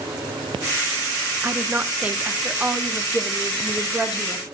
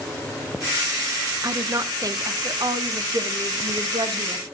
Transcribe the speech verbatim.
I did not think, after all you have given me, you would drug me with